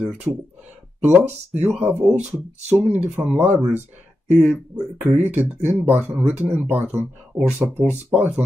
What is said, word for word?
their tool. Plus, you have also so many different libraries uh, created in Python, written in Python, or supports Python.